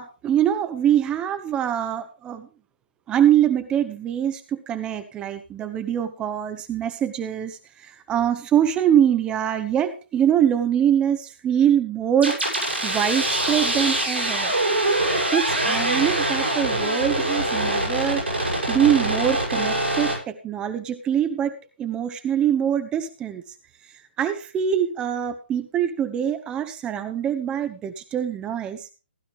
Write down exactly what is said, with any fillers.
You know, we have uh, uh, unlimited ways to connect, like the video calls, messages, uh, social media, yet you know loneliness feel more widespread than ever. It's ironic that the world has never been more connected technologically but emotionally more distant. I feel uh, people today are surrounded by digital noise,